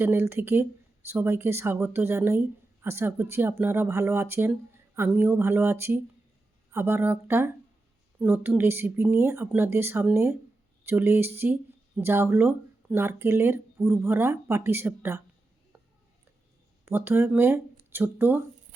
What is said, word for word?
Channel থেকে সবাইকে স্বাগত জানাই। আশা করছি আপনারা ভালো আছেন, আমিও ভালো আছি। আবার একটা নতুন রেসিপি নিয়ে আপনাদের সামনে চলে এসেছি, যা হলো নারকেলের পুর ভরা পাটিসাপটা। প্রথমে ছোট